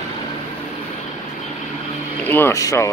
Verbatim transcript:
Машалла.